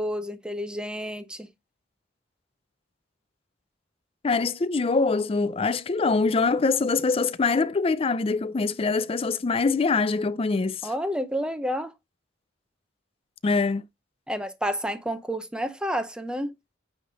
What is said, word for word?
inteligente. Cara, estudioso, acho que não. O João é uma pessoa das pessoas que mais aproveita a vida que eu conheço, porque ele é das pessoas que mais viaja que eu conheço. Olha que legal. É. É, mas passar em concurso não é fácil, né?